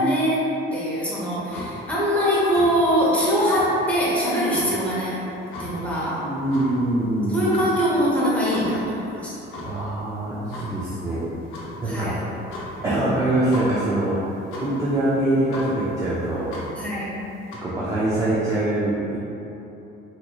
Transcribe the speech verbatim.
ねっていう、そのあんまりこう気を張って喋る必要がないっていうのが、うん、そういう環境もなかなかいいなと思いました。ああ、いいですね。なんか、はい、わかります。なんかその本当にアメリカとか行っちゃうと、はい、結構バカにされちゃう